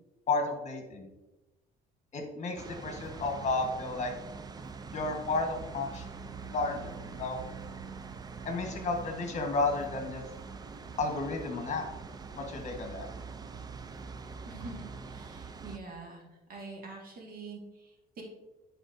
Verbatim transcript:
part of dating. It makes the pursuit of love feel like you're part of much larger, you know, a mystical tradition rather than just algorithm on app. What's your take on that? Yeah, I actually think